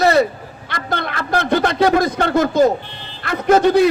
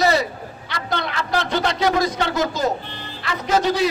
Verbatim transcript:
আপনার আপনার জুতা কে পরিষ্কার করতো? আজকে যদি